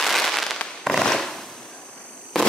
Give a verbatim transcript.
(no speech)